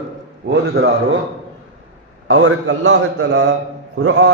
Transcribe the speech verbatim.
ஓதுகிறாரோ அவருக்கு அல்லாஹ் தஆலா குர்ஆன்